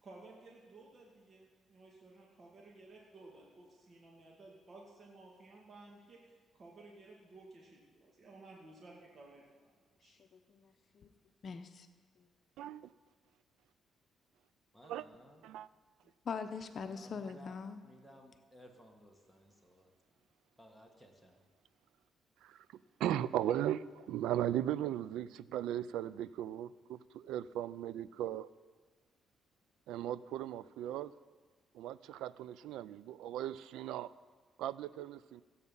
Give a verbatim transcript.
کاور گرفت دو داد دیگه. نوعی سورنا کاور گرفت دو داد، گفت سینا مرداد باکس مافیان با هم دیگه کاور گرفت دو کشید بازی. اما من روزبه رو کاور میکنم. مرسی. حالش برای سورنا میدم عرفان دوستانی صحبت فقط کچم. آقای مملی ببین روز یک چه بلایی سر دکو بود، گفت تو عرفان ملیکا اماد پر مافیاست، اومد چه خط و نشونی هم گفت آقای سینا قبل ترم